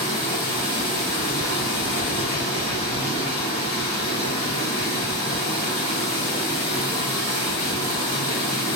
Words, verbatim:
(no speech)